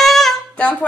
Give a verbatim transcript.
Então,